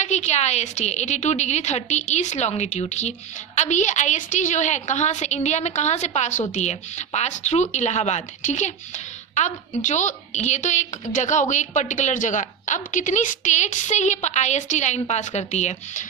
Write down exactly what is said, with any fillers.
कि क्या I S T है, eighty two degree thirty east longitude की। अब ये आई एस टी जो है कहाँ से, इंडिया में कहाँ से पास होती है, पास थ्रू इलाहाबाद, ठीक है। अब जो ये तो एक जगह हो गई, एक पर्टिकुलर जगह, अब कितनी स्टेट्स से ये आई एस टी लाइन पास करती है,